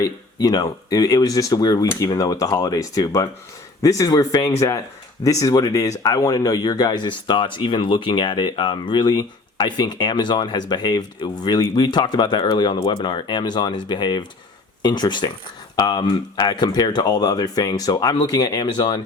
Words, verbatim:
you know, it, it was just a weird week, even though with the holidays too. But this is where Fang's at. This is what it is. I want to know your guys' thoughts, even looking at it. Um, really, I think Amazon has behaved really, we talked about that early on the webinar. Amazon has behaved interesting um, uh, compared to all the other Fangs. So I'm looking at Amazon